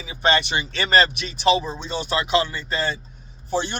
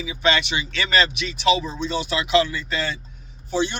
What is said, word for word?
Manufacturing, M F G Tober. We're going to start calling it that. For you